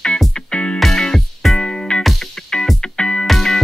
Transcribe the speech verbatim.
(no speech)